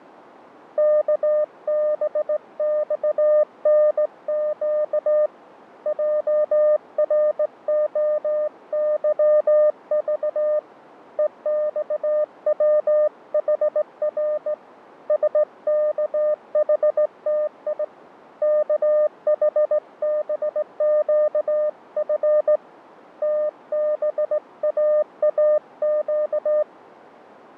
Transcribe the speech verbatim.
(no speech)